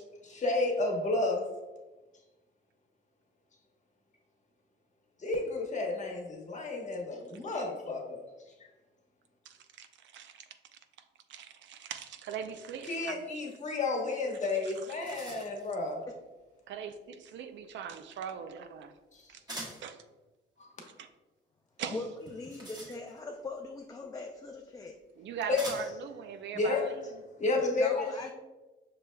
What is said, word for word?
Shade of Bluff. These group chat names is lame as a motherfucker. Cause they be sleep. Kids eat free on Wednesdays, man, bro. Cause they sleep be trying to troll, that's why. When we leave the chat, how the fuck do we come back to the chat? You gotta start a new one if everybody leaves. Yeah, but